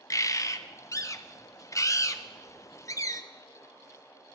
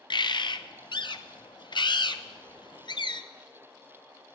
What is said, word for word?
(no speech)